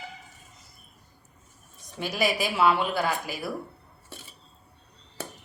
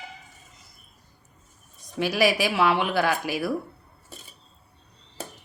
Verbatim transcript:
Smell అయితే మామూలుగా రావట్లేదు.